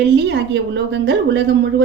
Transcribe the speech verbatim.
வெள்ளி ஆகிய உலோகங்கள் உலகம் முழுவதும்